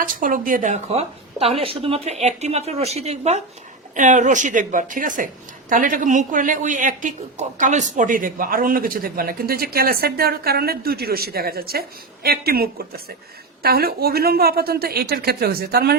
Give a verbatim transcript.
পাঁচ ফলক দিয়ে দেখো, তাহলে শুধুমাত্র একটি মাত্র রশি দেখবা, রশি দেখবা, ঠিক আছে? তাহলে এটাকে মুভ করলে ওই একটি কালো স্পটই দেখবা, আর অন্য কিছু দেখবা না। কিন্তু এই যে ক্যালাসাইট দেওয়ার কারণে দুইটি রশি দেখা যাচ্ছে, একটি মুভ করতেছে। তাহলে অবিলম্ব আপাতত এটার ক্ষেত্রে হয়েছে, তার মানে